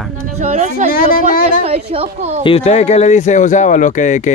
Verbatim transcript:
Solo soy yo porque soy choco. ¿Y usted qué le dice, José Ábalos? Que, que